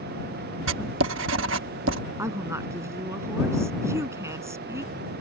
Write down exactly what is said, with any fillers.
I will not give you a horse. You can't speak.